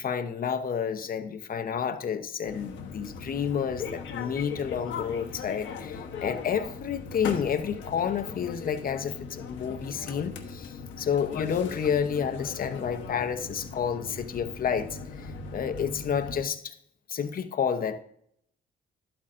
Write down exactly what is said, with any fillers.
find lovers and you find artists and these dreamers that meet along the roadside, and everything, every corner feels like as if it's a movie scene. So you don't really understand why Paris is called City of Lights. Uh, it's not just simply called that.